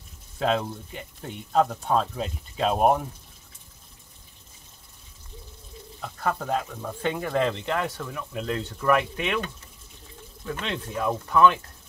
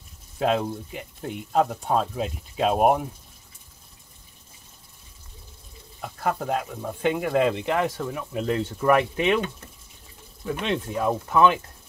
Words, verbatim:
So get the other pipe ready to go on. I'll cover that with my finger, there we go, so we're not going to lose a great deal. Remove the old pipe